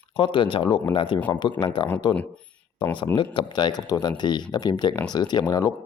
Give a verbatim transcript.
ข้อเตือนชาวโลกบรรดาที่มีความพึกดังกล่าวข้างต้นต้องสำนึกกับใจกับตัวทันทีและพิมพ์แจกหนังสือเที่ยวเมืองนรก